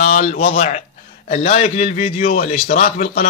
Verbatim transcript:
وضع اللايك للفيديو والاشتراك بالقناة.